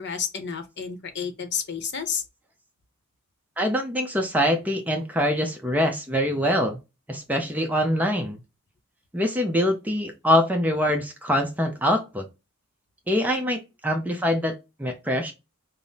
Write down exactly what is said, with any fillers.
rest enough in creative spaces? I don't think society encourages rest very well, especially online. Visibility often rewards constant output. A I might amplify that me- pressure,